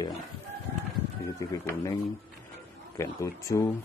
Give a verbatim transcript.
C C T V kuning gen tujuh